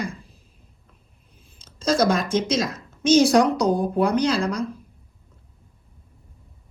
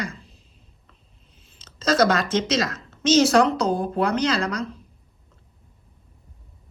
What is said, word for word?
เธอกับบาดเจ็บติล่ะมีสองโตผัวเมียแล้วมั้ง